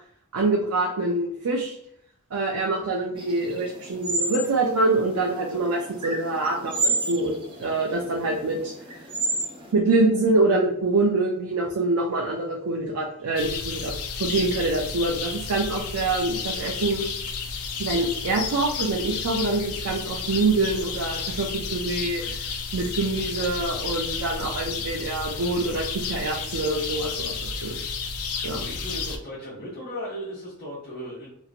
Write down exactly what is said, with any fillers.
angebratenen Fisch. Äh, er macht dann irgendwie recht bestimmte Gewürze halt dran und dann halt immer meistens so eine Art noch dazu. Und äh, das dann halt mit, mit Linsen oder mit Bohnen irgendwie noch so nochmal ein anderer Kohlenhydrat, äh, Proteinquelle dazu. Also das ist ganz oft der, das Essen, wenn er kocht und wenn ich koche, dann gibt es ganz oft Nudeln oder Kartoffelpüree mit Gemüse und dann auch entweder Bohnen oder Kichererbsen oder sowas. Ja. Ist das auf Deutsch erhöht oder ist es dort äh,